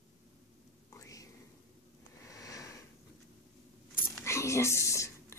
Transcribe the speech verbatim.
I just,